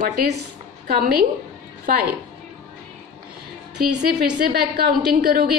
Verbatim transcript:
What is coming? five. Three से फिर से बैक काउंटिंग करोगे